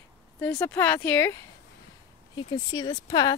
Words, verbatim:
There's a path here. You can see this path.